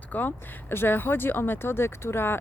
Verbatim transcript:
że chodzi o metodę, która